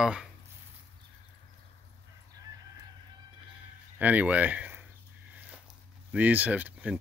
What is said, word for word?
Uh, anyway, these have been